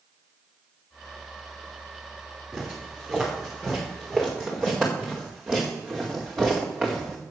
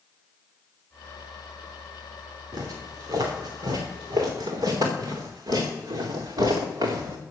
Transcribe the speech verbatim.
(no speech)